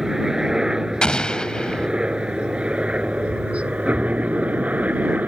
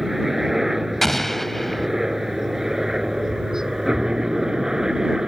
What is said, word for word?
(no speech)